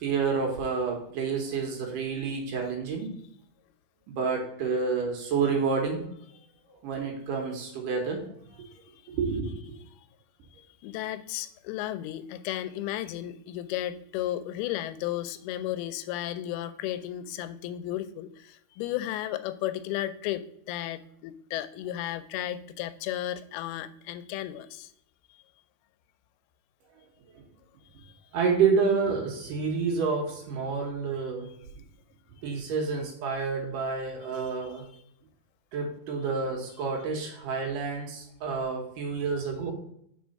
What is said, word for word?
fear of a place is really challenging, but uh, so rewarding when it comes together. That's lovely. I can imagine you get to relive those memories while you are creating something beautiful. Do you have a particular trip that uh, you have tried to capture uh, and canvas? I did a series of small uh, pieces inspired by a trip to the Scottish Highlands a few years ago.